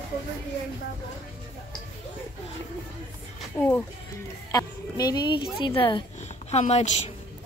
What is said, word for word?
Over here in bubble. Ooh. Maybe you can see the how much